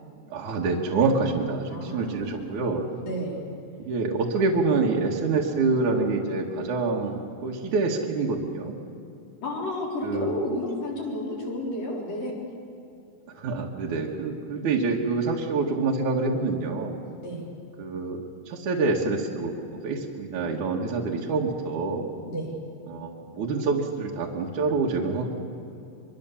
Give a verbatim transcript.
아 네. 정확하십니다. 아주 핵심을 찌르셨고요. 네. 이게 어떻게 보면 이 SNS라는 게 이제 가장 그 희대의 스캠이거든요. 아 그렇게 그 어 그런 관점 너무 좋은데요. 네. 네네. 그 근데 이제 그 상식적으로 조금만 생각을 해 보면요. 네. 그 첫 세대 SNS도 그렇고 뭐 페이스북이나 이런 회사들이 처음부터 네. 어 모든 서비스를 다 공짜로 제공하고